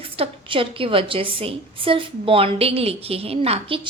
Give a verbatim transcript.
structure की वजह से सिर्फ बॉन्डिंग लिखी है, ना कि